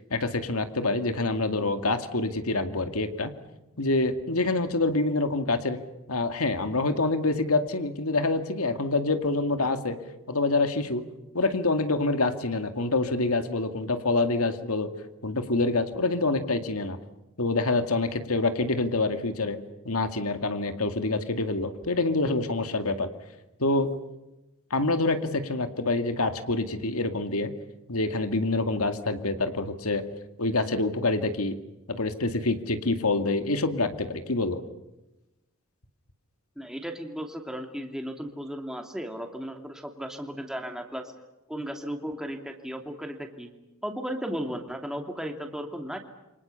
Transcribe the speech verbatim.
একটা সেকশন রাখতে পারি যেখানে আমরা ধরো গাছ পরিচিতি রাখবো আর কি একটা, যে যেখানে হচ্ছে ধরো বিভিন্ন রকম গাছের হ্যাঁ আমরা হয়তো অনেক বেসিক গাছ চিনি, কিন্তু দেখা যাচ্ছে কি এখনকার যে প্রজন্মটা আছে অথবা যারা শিশু, ওরা কিন্তু অনেক রকমের গাছ চিনে না, কোনটা ঔষধি গাছ বলো, কোনটা ফলাদি গাছ বলো, কোনটা ফুলের গাছ, ওরা কিন্তু অনেকটাই চিনে না। তো দেখা যাচ্ছে অনেক ক্ষেত্রে ওরা কেটে ফেলতে পারে ফিউচারে, না চিনার কারণে একটা ঔষধি গাছ কেটে ফেললো, তো এটা কিন্তু আসলে সমস্যার ব্যাপার। তো আমরা ধরো একটা সেকশন রাখতে পারি যে গাছ পরিচিতি এরকম দিয়ে, যে এখানে বিভিন্ন রকম গাছ থাকবে, তারপর হচ্ছে ওই গাছের উপকারিতা কি, তারপর স্পেসিফিক যে কি ফল দেয় এসব রাখতে পারি, কি বলো? না, এটা ঠিক বলছো। কারণ কি, যে নতুন প্রজন্ম আছে ওরা তো মনে করো সব গাছ সম্পর্কে জানে না, প্লাস কোন গাছের উপকারিতা কি অপকারিতা কি। অপকারিতা বলবো না, কারণ অপকারিতা তো ওরকম নাই।